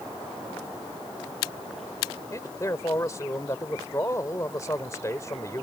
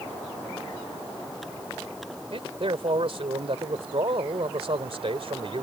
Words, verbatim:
Therefore assume that a withdrawal of the southern states from the